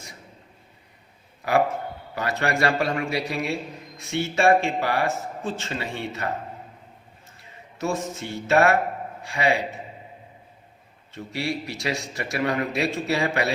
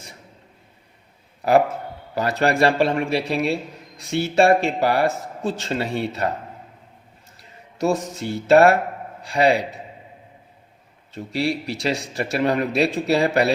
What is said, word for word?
अब पांचवा एग्जाम्पल हम लोग देखेंगे। सीता के पास कुछ नहीं था। तो सीता हैड, चूंकि पीछे स्ट्रक्चर में हम लोग देख चुके हैं, पहले